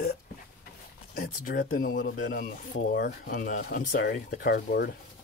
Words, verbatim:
It's dripping a little bit on the floor, on the, I'm sorry, the cardboard.